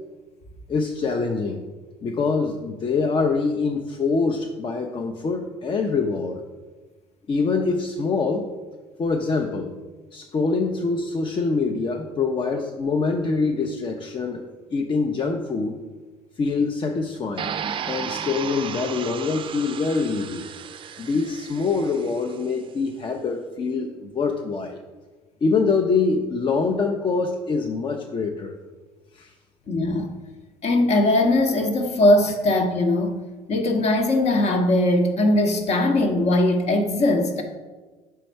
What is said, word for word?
is challenging because they are reinforced by comfort and reward, even if small. For example, scrolling through social media provides momentary distraction, eating junk food feels satisfying, and staying in bed longer feels very easy. These small rewards make the habit feel worthwhile, even though the long term cost is much greater. Yeah. And awareness is the first step, you know, recognizing the habit, understanding why it exists,